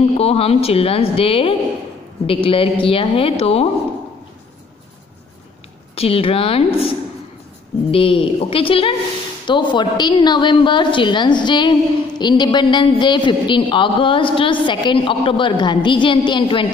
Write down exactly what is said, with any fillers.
को हम children's day declare किया है, तो चिल्ड्रंस डे। ओके चिल्ड्रन, तो fourteen November children's day, independence day fifteen August, second October Gandhi Jayanti and twenty